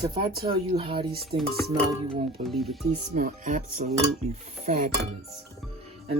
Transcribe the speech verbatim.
If I tell you how these things smell, you won't believe it. These smell absolutely fabulous.